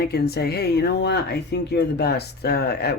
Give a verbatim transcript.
and say, hey, you know what, I think you're the best uh, at